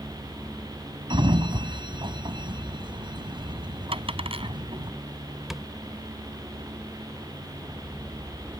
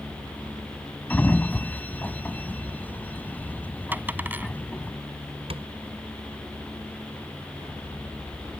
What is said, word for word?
(no speech)